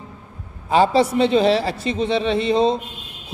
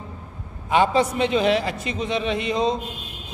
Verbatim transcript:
आपस में जो है अच्छी गुजर रही हो,